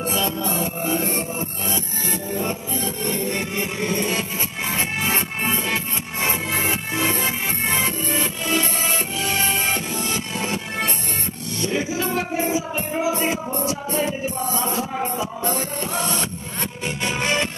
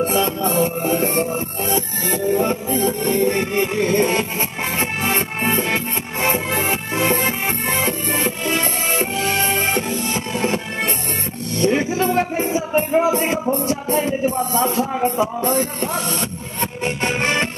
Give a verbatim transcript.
Terima kasih.